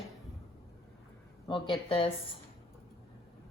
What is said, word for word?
We'll get this